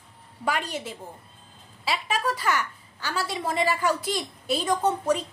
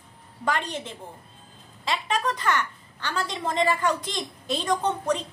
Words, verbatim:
বাড়িয়ে দেব। একটা কথা আমাদের মনে রাখা উচিত, এই রকম পরীক্ষা